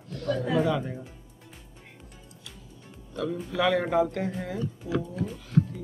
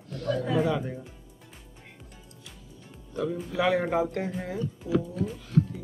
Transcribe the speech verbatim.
मजा आ जाएगा। तो अभी फिलहाल यहाँ डालते हैं